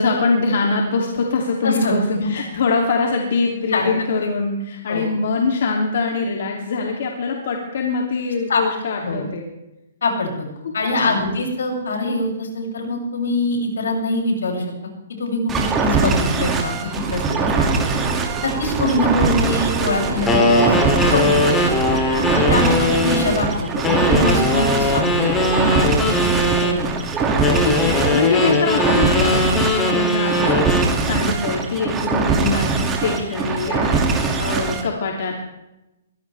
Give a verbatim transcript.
आपण ध्यानात बसतो तसं असतो. तुमचं थोडाफार असं डीप ब्रीथिंग करून आणि हो. मन शांत आणि रिलॅक्स झालं, की आपल्याला पटकन मग ती गोष्ट सापडतं. हो. आठवते. सापडतं खूप आणि छान. अगदीच फार हे होत असेल, तर मग तुम्ही इतरांनाही विचारू शकता, की तुम्ही कुठे थांबू शकता का? कुठे बसू शकता? नक्कीच कोणी ना कोणी सुरुवात तुमची करतं. तुम्हाला कसं वाटतं? मी आता अ, तुम्हाला आधी सांगितलं, की एक रूम माझं सेट केलेलं आहे अ, कपाटात.